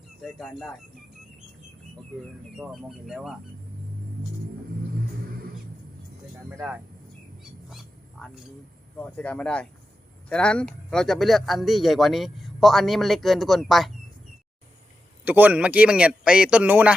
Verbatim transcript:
ใช้การได้โอเคก็มองเห็นแล้วว่าใช้การไม่ได้อันนี้ก็ใช้การไม่ได้ฉะนั้นเราจะไปเลือกอันที่ใหญ่กว่านี้เพราะอันนี้มันเล็กเกินทุกคนไปทุกคนเมื่อกี้มันเหยียดไปต้นนู้นนะ